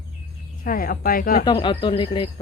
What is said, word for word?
ใช่เอาไปก็ไม่ต้องเอาต้นเล็กๆ